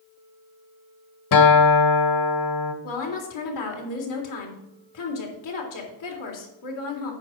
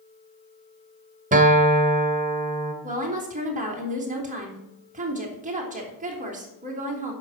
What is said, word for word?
Well, I must turn about and lose no time. Come, Jip, get up, Jip. Good horse. We're going home.